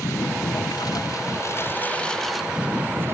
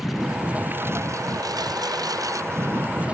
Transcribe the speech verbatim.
(no speech)